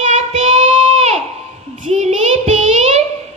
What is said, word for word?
জিলিপির